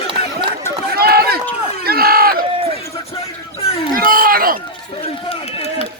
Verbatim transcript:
Get on him! Get on him!